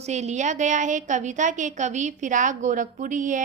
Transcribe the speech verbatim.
से लिया गया है। कविता के कवि फिराक गोरखपुरी है।